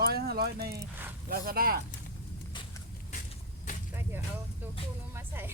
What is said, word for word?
ร้อยห้าร้อยใน Lazada ก็เดี๋ยวเอาตัวคู่นู้นมาใส่